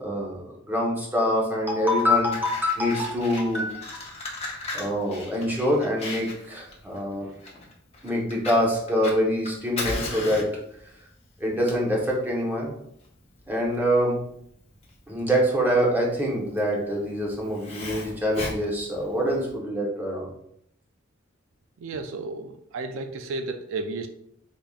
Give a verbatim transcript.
uh, ground staff and everyone needs to uh, ensure and make uh, make the task uh, very streamlined so that it doesn't affect anyone. And um, that's what I, I think that uh, these are some of the major challenges. Uh, what else would you like to add on? Yeah, so I'd like to say that aviation